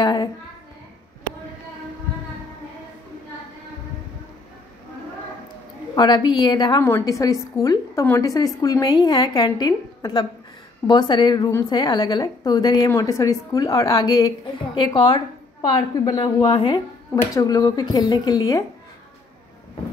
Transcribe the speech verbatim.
है। और अभी ये रहा मोंटेसरी स्कूल। तो मोंटेसरी स्कूल में ही है कैंटीन, मतलब बहुत सारे रूम्स है अलग अलग। तो उधर ये मोंटेसरी स्कूल और आगे एक एक और पार्क भी बना हुआ है बच्चों लोगों के खेलने के लिए।